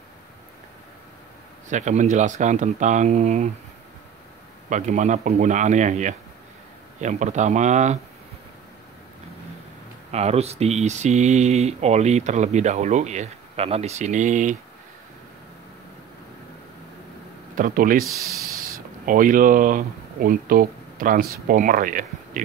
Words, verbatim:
Saya akan menjelaskan tentang bagaimana penggunaannya ya. Yang pertama, harus diisi oli terlebih dahulu ya, karena di sini tertulis oil untuk transformer ya.